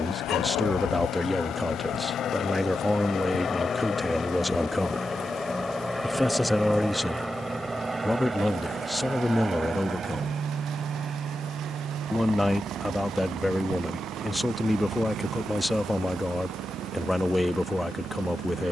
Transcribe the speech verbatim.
and stirred about their yellow contents, but neither arm, leg, nor coattail was uncovered. Festus had already said, Robert Loveday, son of the miller at Overcombe. One night, about that very woman, insulted me before I could put myself on my guard, and ran away before I could come up with a